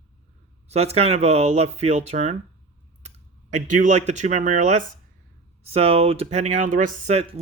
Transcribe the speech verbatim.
So that's kind of a left field turn. I do like the two memory or less. So depending on the rest of the set,